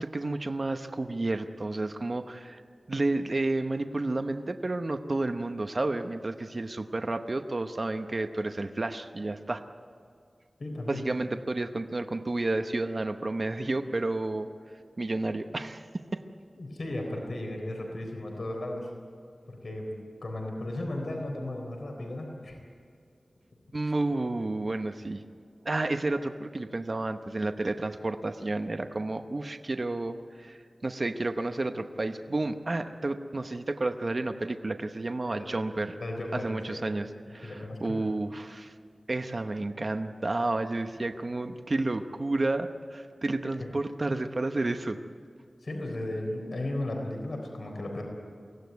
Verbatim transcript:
que es mucho más cubierto, o sea, es como le, le manipulas la mente, pero no todo el mundo sabe, mientras que si eres súper rápido, todos saben que tú eres el Flash y ya está. Sí, también. Básicamente podrías continuar con tu vida de ciudadano promedio, pero millonario. Sí, aparte llegarías rapidísimo a todos lados. Porque con manipulación mental no te mueves más rápido, ¿no? Muy bueno, sí. Ah, ese era otro porque yo pensaba antes en la teletransportación. Era como, uff, quiero, no sé, quiero conocer otro país. Boom. Ah, te- no sé si te acuerdas que salió una película que se llamaba La de Jumper hace Joker, muchos sí, años. sí la conozco. Uff, esa me encantaba. Yo decía como, qué locura teletransportarse para hacer eso. Sí, pues desde ahí mismo la película, pues como que lo